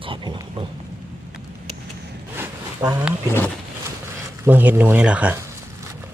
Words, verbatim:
ใช่พี่น้องเบิ่งป้าพี่น้องเบิ่งเห็ดหนูนี่แหละค่ะ